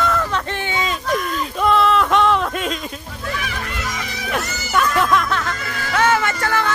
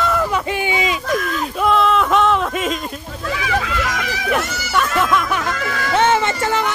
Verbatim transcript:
भाई ओ भाई चलो।